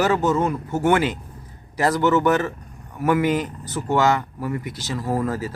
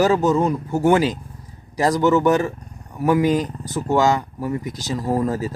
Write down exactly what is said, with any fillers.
घर भरून फुगवणे, त्याचबरोबर मम्मी सुकवा, मम्मी फिकेशन होऊ न देता